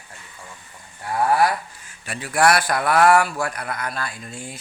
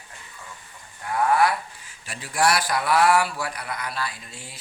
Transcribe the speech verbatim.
dari kolom komentar. Dan juga salam buat anak-anak Indonesia.